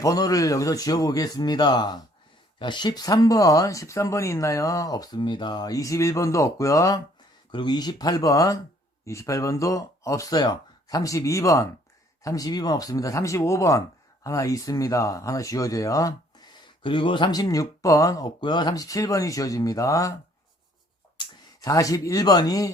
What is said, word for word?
번호를 여기서 지어보겠습니다. 자, 십삼 번, 십삼 번이 있나요? 없습니다. 이십일 번도 없고요. 그리고 이십팔 번, 이십팔 번도 없어요. 삼십이 번, 삼십이 번 없습니다. 삼십오 번 하나 있습니다. 하나 지워져요. 그리고 삼십육 번 없고요. 삼십칠 번이 지워집니다. 사십일 번이